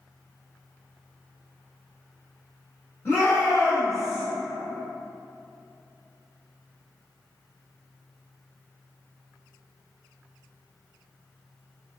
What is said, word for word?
(no speech)